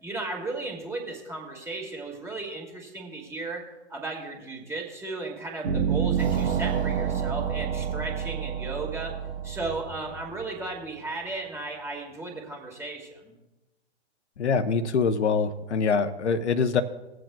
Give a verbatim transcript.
You know, I really enjoyed this conversation. It was really interesting to hear about your jujitsu and kind of the goals that you set for yourself and stretching and yoga. So um, I'm really glad we had it, and I, I enjoyed the conversation. Yeah, me too as well. And yeah, it it is that.